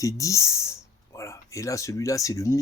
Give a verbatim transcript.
T dix. Voilà. Et là, celui-là, c'est le